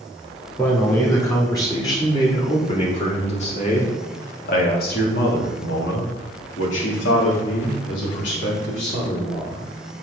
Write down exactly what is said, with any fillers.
Finally, the conversation made an opening for him to say, "I asked your mother, Mona, what she thought of me as a prospective son-in-law.